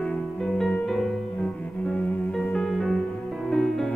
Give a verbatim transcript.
(no speech)